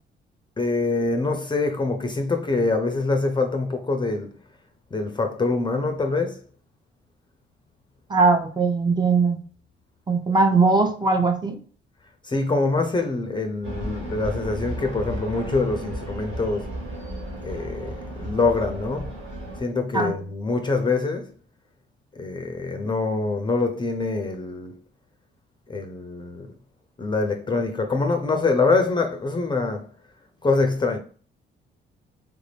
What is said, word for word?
Eh, no sé, como que siento que a veces le hace falta un poco del, del factor humano, tal vez. Ah, ok, entiendo. Como que más voz o algo así. Sí, como más el, el- la sensación que, por ejemplo, muchos de los instrumentos eh, logran, ¿no? Siento que Ah, muchas veces eh, no, no lo tiene el, el- la electrónica. Como no, no sé, la verdad es una, es una cosa extraña.